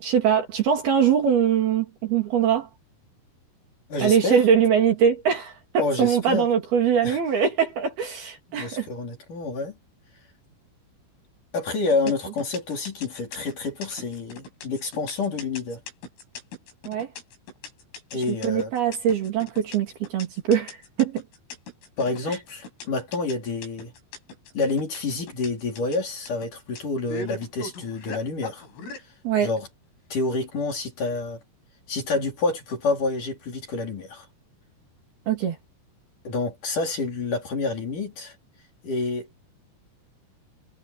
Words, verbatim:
Je sais pas. Tu penses qu'un jour on, on comprendra Euh, à l'échelle de J'espère. l'humanité? Oh, Sûrement pas dans j'espère. notre vie à nous, mais J'espère honnêtement, ouais. Après, il y a un autre concept aussi qui me fait très très peur, c'est l'expansion de l'univers. ouais, je ne Et connais euh, pas assez. Je veux bien que tu m'expliques un petit peu. par exemple, maintenant, il y a des... La limite physique des, des voyages, ça va être plutôt le- la vitesse de, de la lumière. Ouais, Genre, théoriquement, si t'as, si t'as du poids, tu peux pas voyager plus vite que la lumière. ok. Donc ça, c'est la première limite. Et